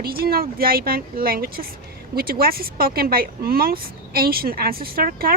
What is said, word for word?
original Divan languages, which was spoken by most ancient ancestors,